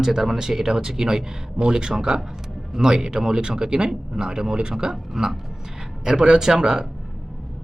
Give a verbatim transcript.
তার মানে সে এটা হচ্ছে কি নয়, মৌলিক সংখ্যা নয়। এটা মৌলিক সংখ্যা কি নয়, না, এটা মৌলিক সংখ্যা না। এরপরে হচ্ছে আমরা